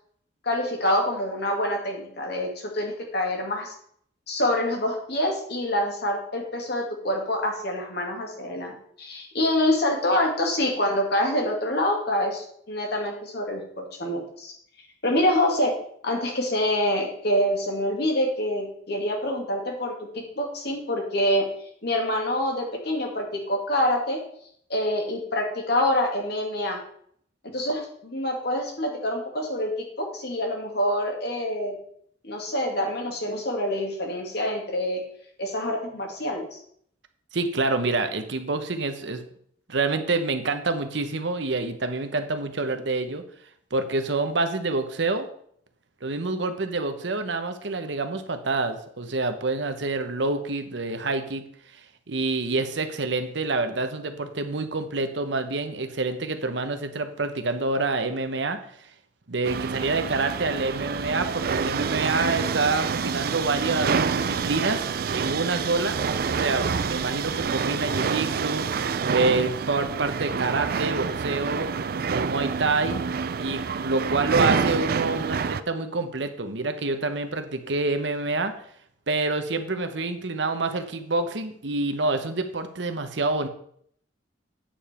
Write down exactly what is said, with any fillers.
calificado como una buena técnica. De hecho, tienes que caer más sobre los dos pies y lanzar el peso de tu cuerpo hacia las manos, hacia adelante. Y en el salto alto, sí, cuando caes del otro lado, caes netamente sobre los colchonetas. Pero mira, José, antes que se, que se me olvide, que quería preguntarte por tu kickboxing, porque mi hermano de pequeño practicó karate eh, y practica ahora M M A. Entonces, ¿me puedes platicar un poco sobre el kickboxing y a lo mejor, eh, no sé, darme nociones sobre la diferencia entre esas artes marciales? Sí, claro, mira, el kickboxing es, es realmente me encanta muchísimo y, y también me encanta mucho hablar de ello, porque son bases de boxeo, los mismos golpes de boxeo, nada más que le agregamos patadas, o sea, pueden hacer low kick, eh, high kick, y, y es excelente, la verdad es un deporte muy completo, más bien excelente que tu hermano esté practicando ahora M M A, de que salía de karate al M M A, porque el M M A está combinando varias disciplinas en una sola, o sea, me imagino que combina jiu-jitsu, eh, por parte de karate, boxeo, muay thai, y lo cual lo hace uno un atleta muy completo. Mira que yo también practiqué M M A, pero siempre me fui inclinado más al kickboxing y no, es un deporte demasiado bonito.